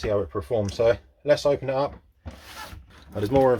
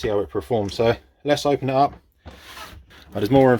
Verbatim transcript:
see how it performs. So let's open it up. Oh, there's more